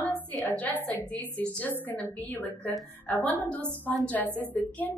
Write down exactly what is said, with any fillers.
Honestly, a dress like this is just gonna be like a, a, one of those fun dresses that can